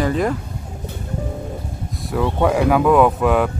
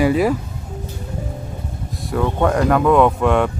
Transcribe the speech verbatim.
earlier. So quite a number of uh,